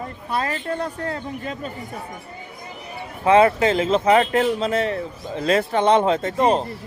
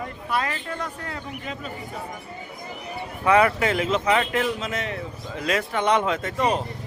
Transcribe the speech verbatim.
Firetail আছে এবং zebra fish আছে। ফায়ারটেল, এগুলো ফায়ারটেল মানে লেজটা লাল হয় তাই তো?